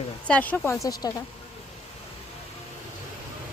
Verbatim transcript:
চারশো পঞ্চাশ টাকা।